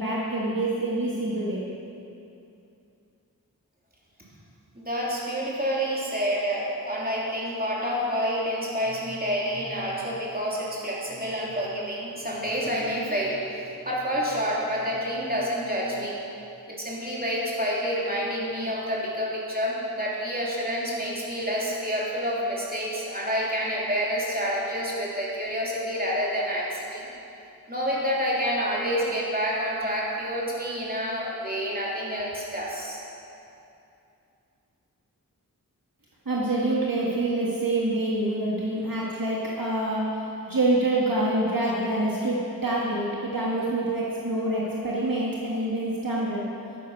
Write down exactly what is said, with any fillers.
back every day, every single day. That's beautifully said, and I think part of why it inspires me daily and also because it's flexible and forgiving. Some days I may fail or fall short, but the dream doesn't judge me. It simply waits quietly reminding me of the bigger picture. That reassurance makes me less fearful of mistakes, and I can embrace challenges with the curiosity rather than anxiety. Knowing that I can always get back on track fuels me in a way nothing else does. Absolutely, I feel the same way. You know, the dream acts like a gentle guide rather than a strict target. It allows me to explore, experiment, and even stumble.